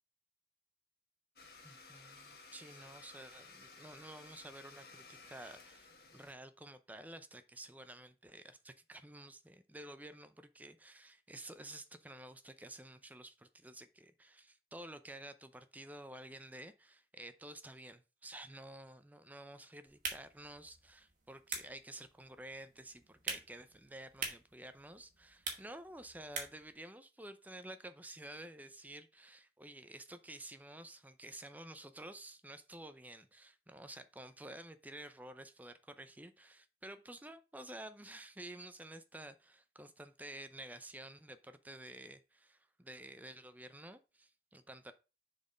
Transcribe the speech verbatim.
Sí, no, o sea, no, no vamos a ver una crítica real como tal hasta que seguramente, hasta que cambiemos de, de gobierno, porque esto es esto que no me gusta que hacen mucho los partidos, de que todo lo que haga tu partido o alguien de, eh, todo está bien. O sea, no, no, no vamos a criticarnos porque hay que ser congruentes y porque hay que defendernos y apoyarnos. No, o sea, deberíamos poder tener la capacidad de decir, oye, esto que hicimos, aunque seamos nosotros, no estuvo bien, ¿no? O sea, como poder admitir errores, poder corregir, pero pues no, o sea, vivimos en esta constante negación de parte de, de, del gobierno en cuanto a